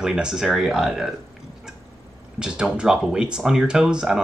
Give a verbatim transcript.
necessary. Uh, just don't drop weights on your toes. I don't